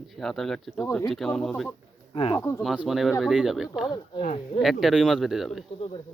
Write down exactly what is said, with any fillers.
সাঁতার কাটছে টোপ হচ্ছে কেমন ভাবে মাছ মনে এবার বেঁধেই যাবে, একটা রুই মাছ বেঁধে যাবে।